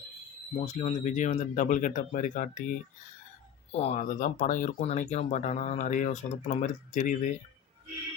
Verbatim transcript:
Mostly வந்து விஜய் வந்து double getup மாதிரி காட்டி அதுதான் படம் இருக்கும்னு நினைக்கிறேன். பட் ஆனால் நிறைய சொதப்பின மாதிரி தெரியுது.